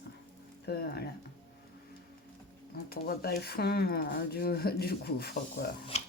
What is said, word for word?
Un peu voilà. On ne voit pas le fond euh, du, du gouffre, quoi.